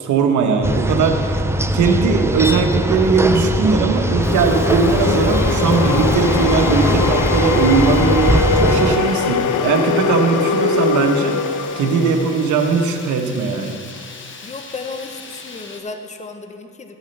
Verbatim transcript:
sorma yani. O kadar kendi özelliklerini yere düşünmüyor ama ilk geldiklerinde mesela şu an birlikte türler, birlikte tatlılar, oyunlarla çok şaşırmışsın. Eğer köpek almayı düşünürsen bence kediyle yapamayacağını şüphe etme yani. Yok, ben onu hiç düşünmüyorum. Özellikle şu anda benim kedim.